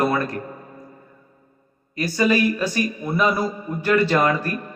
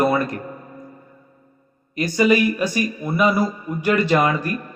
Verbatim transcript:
ਹੋਣਗੇ। ਇਸ ਲਈ ਅਸੀਂ ਉਹਨਾਂ ਨੂੰ ਉੱਜੜ ਜਾਣ ਦੀ